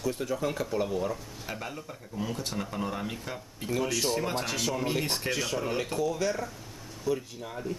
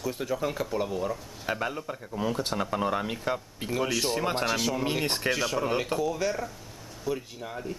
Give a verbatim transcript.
Questo gioco è un capolavoro. È bello perché comunque c'è una panoramica piccolissima, c'è una mini scheda. Ci sono le cover originali